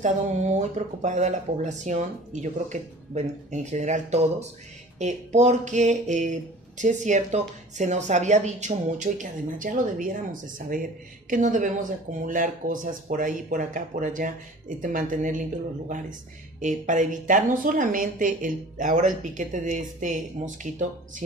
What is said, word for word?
estado muy preocupada la población, y yo creo que, bueno, en general todos, eh, porque eh, sí es cierto, se nos había dicho mucho y que además ya lo debiéramos de saber, que no debemos de acumular cosas por ahí, por acá, por allá, eh, de mantener limpios los lugares, eh, para evitar no solamente el, ahora el piquete de este mosquito, sino